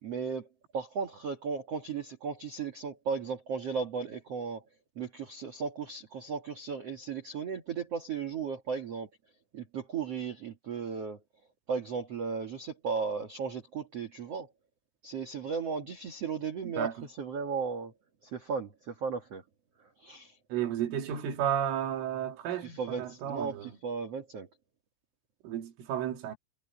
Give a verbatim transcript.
Mais par contre, quand, quand il est, quand il sélectionne, par exemple, quand j'ai la balle et quand le curseur, son cours- quand son curseur est sélectionné, il peut déplacer le joueur, par exemple. Il peut courir, il peut, euh, par exemple, euh, je sais pas, changer de côté, tu vois. C'est, c'est vraiment difficile au début, mais après, D'accord. c'est vraiment, c'est fun, c'est fun à faire. Et vous étiez sur FIFA treize, FIFA pas vingt, non, vingt, FIFA vingt-cinq. FIFA vingt-cinq.